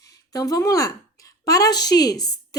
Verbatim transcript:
Então, vamos lá. Para x,